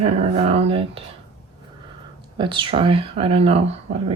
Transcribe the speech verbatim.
Turn around it. Let's try. I don't know what we